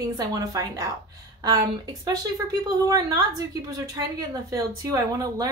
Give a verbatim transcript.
things I want to find out. Um, especially for people who are not zookeepers or trying to get in the field too. I want to learn